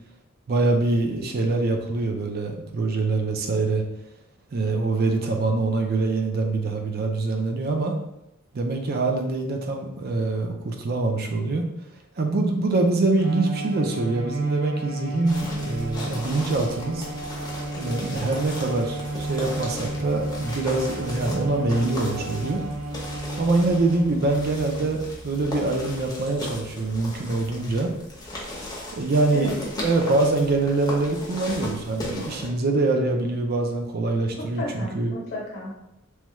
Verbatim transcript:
Baya bir şeyler yapılıyor, böyle projeler vesaire. E, o veri tabanı ona göre yeniden bir daha bir daha düzenleniyor ama demek ki halinde yine tam e, kurtulamamış oluyor. Yani bu, bu da bize bir ilginç bir şey de söylüyor. Bizim demek ki zihin, e, bilinçaltımız e, her ne kadar şey yapmasak da biraz yani ona meyilli olmuş oluyor. Ama yine dediğim gibi ben genelde böyle bir ayrım yapmaya çalışıyorum mümkün olduğunca. Yani evet, bazen genellemeleri kullanıyoruz. Hani işimize de yarayabiliyor, bazen kolaylaştırıyor çünkü. Mutlaka, mutlaka.